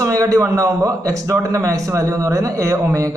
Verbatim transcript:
omega T one ആകുമ്പോൾ X ഡോട്ടിന്റെ maximum value എന്ന് പറയുന്നത് എ ഒമേഗ